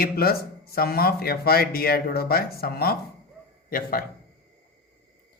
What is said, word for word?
plus sum of fi divided by sum of fi.